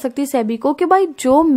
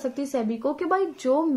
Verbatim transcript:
सकती सेबी को कि भाई जो